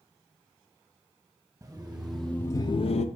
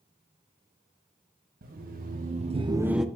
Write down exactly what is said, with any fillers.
(no speech)